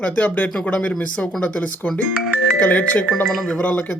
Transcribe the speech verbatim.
ప్రతి అప్డేట్ను కూడా మీరు మిస్ అవ్వకుండా తెలుసుకోండి. ఇక లేట్ చేయకుండా మనం వివరాలకి